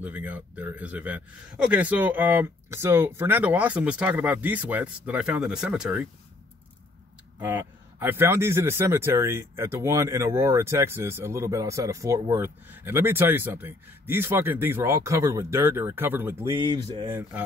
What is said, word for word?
living out there his event. Okay, so um, so Fernando Awesome was talking about these sweats that I found in a cemetery. Uh, I found these in a cemetery at the one in Aurora, Texas, a little bit outside of Fort Worth. And let me tell you something. These fucking things were all covered with dirt. They were covered with leaves and uh,